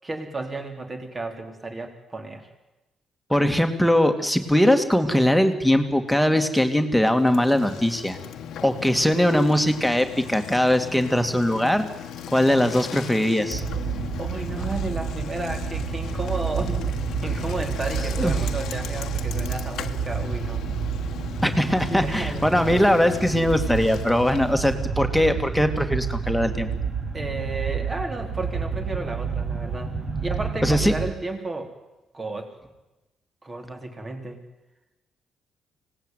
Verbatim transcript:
¿Qué situación hipotética te gustaría poner? Por ejemplo, si pudieras congelar el tiempo cada vez que alguien te da una mala noticia, o que suene una música épica cada vez que entras a un lugar, ¿cuál de las dos preferirías? Uy, no, dale, la primera, qué, qué incómodo, qué incómodo estar y que todo el mundo te haga porque suena esa música, uy, no. Bueno, a mí la verdad es que sí me gustaría, pero bueno, o sea, ¿por qué, por qué prefieres congelar el tiempo? Eh, ah, no, porque no prefiero la otra, la verdad. Y aparte O de sea, congelar el sí, tiempo, God, God básicamente.